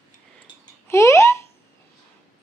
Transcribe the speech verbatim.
He?